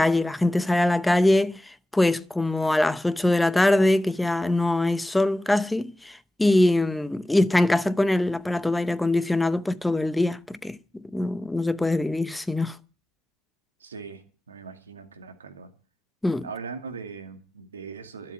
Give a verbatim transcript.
calle. La gente sale a la calle pues como a las ocho de la tarde, que ya no hay sol casi, y, y está en casa con el aparato de aire acondicionado pues todo el día, porque no, no se puede vivir si no. Sí, me imagino que la calor. Mm, Hablando de, de eso, de